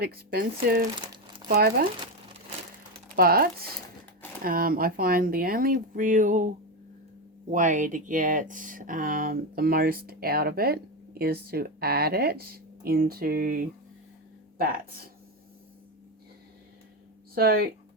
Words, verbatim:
expensive fibre, but um, I find the only real way to get um, the most out of it is to add it into bats. So